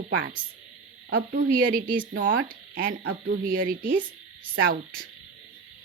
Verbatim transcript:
parts. Up to here it is north and up to here it is south.